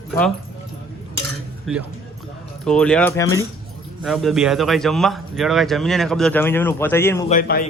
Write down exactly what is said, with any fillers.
હા લ્યો તો લેડો ફેમિલી બરાબર બે તો કાંઈ જમવા લેડો કાંઈ જમીને ને બધા જમી જમીને ઊભા થઈ જાય ને હું કાંઈ પાઈ